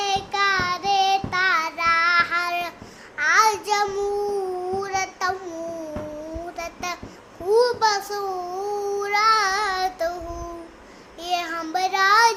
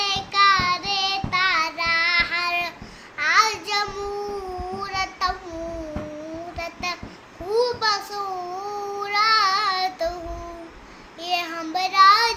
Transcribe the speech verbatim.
खूबसूरत हूँ ये हमरा